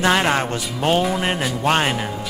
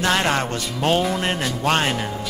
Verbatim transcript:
Night I was moaning and whining.